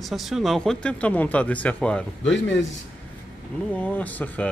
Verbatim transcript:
Sensacional. Quanto tempo tá montado esse aquário? Dois meses. Nossa, cara.